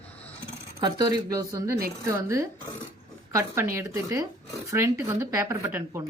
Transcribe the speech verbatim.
கத்தோரி blouse வந்து நெக்கை வந்து cut பண்ணி எடுத்துட்டு ஃப்ரண்ட்டுக்கு வந்து பேப்பர் பட்டன் போடணும்.